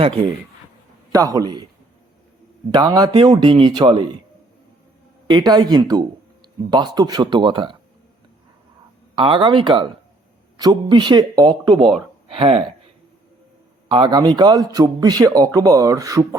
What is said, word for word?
থাকে তাহলে ডাঙাতেও ডিঙি চলে, এটাই কিন্তু বাস্তব সত্য কথা। আগামীকাল চব্বিশে অক্টোবর, হ্যাঁ আগামীকাল চব্বিশে অক্টোবর শুক্র